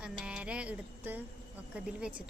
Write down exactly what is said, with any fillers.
നേരെ എടുത്ത് ഒക്കെ ഇതിൽ വെച്ചിട്ട്